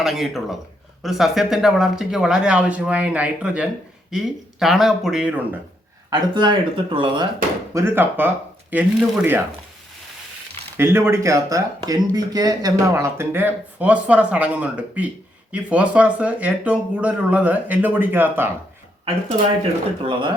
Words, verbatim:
അടങ്ങിയിട്ടുള്ളത്. ഒരു സസ്യത്തിൻ്റെ വളർച്ചയ്ക്ക് വളരെ ആവശ്യമായ നൈട്രജൻ ഈ ചാണകപ്പൊടിയിലുണ്ട്. അടുത്തതായി എടുത്തിട്ടുള്ളത് ഒരു കപ്പ് എല്ലുപൊടിയാണ്. എല്ലുപൊടിക്കകത്ത് എൻ പി കെ എന്ന വളത്തിൻ്റെ ഫോസ്ഫറസ് അടങ്ങുന്നുണ്ട്, പി. ഈ ഫോസ്ഫറസ് ഏറ്റവും കൂടുതലുള്ളത് എല്ലുപൊടിക്കകത്താണ്. അടുത്തതായിട്ട് എടുത്തിട്ടുള്ളത്